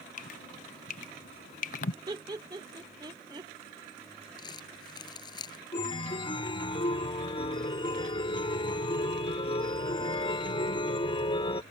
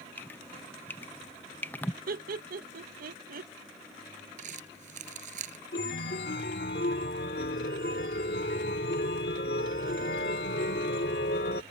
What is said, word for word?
(no speech)